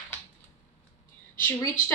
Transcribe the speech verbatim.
She reached